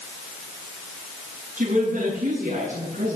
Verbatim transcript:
She would have been accused in prison.